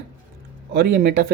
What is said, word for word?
और ये मेटाफेस